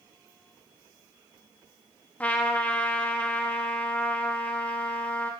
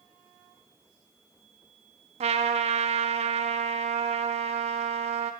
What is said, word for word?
(no speech)